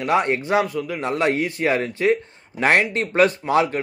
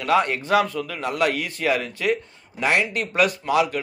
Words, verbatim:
Exams வந்து நல்லா ஈஸியாக இருந்துச்சு. Ninety plus mark